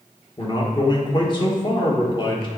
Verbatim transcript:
"We're not going quite so far," replied